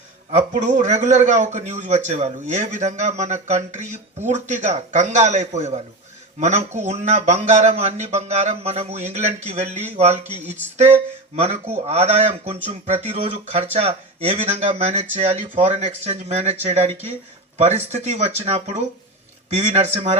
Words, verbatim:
అప్పుడు రెగ్యులర్గా ఒక న్యూస్ వచ్చేవాళ్ళు, ఏ విధంగా మన కంట్రీ పూర్తిగా కంగాలైపోయేవాళ్ళు. మనకు ఉన్న బంగారం అన్ని బంగారం మనము ఇంగ్లాండ్కి వెళ్ళి వాళ్ళకి ఇస్తే మనకు ఆదాయం కొంచెం ప్రతిరోజు ఖర్చు ఏ విధంగా మేనేజ్ చేయాలి, ఫారెన్ ఎక్స్చేంజ్ మేనేజ్ చేయడానికి పరిస్థితి వచ్చినప్పుడు పివి నరసింహారావు